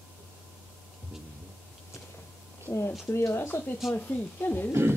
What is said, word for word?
Mm. Eh, ska vi göra så att vi tar fika nu?